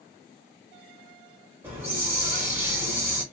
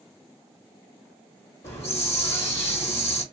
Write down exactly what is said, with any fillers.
(no speech)